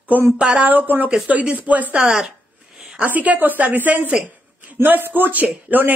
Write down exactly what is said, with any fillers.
comparado con lo que estoy dispuesta a dar. Así que, costarricense, no escuche lo negativo.